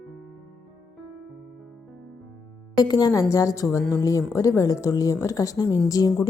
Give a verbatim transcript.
ഇതിലേക്ക് ഞാൻ അഞ്ചാറ് ചുവന്നുള്ളിയും ഒരു വെളുത്തുള്ളിയും ഒരു കഷ്ണം ഇഞ്ചിയും കൂടി